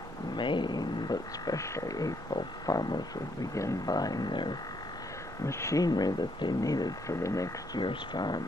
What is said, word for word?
May, but especially April, farmers would begin buying their machinery that they needed for the next year's farm.